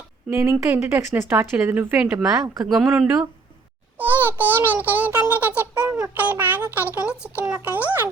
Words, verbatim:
నేను ఇంకా introduction start చేయలేదు. నువ్వేంటమ్మా ఒక గమ్మునుండు.